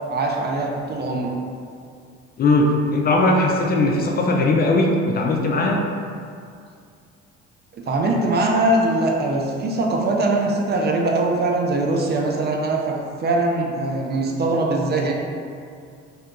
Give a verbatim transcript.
عاش عليها طول عمره. امم انت عمرك حسيت ان في ثقافه غريبه قوي وتعاملت معاها؟ اتعاملت معاها لا، بس في ثقافات انا حسيتها غريبه قوي فعلا زي روسيا مثلا. انا ف- فعلا آه، مستغرب ازاي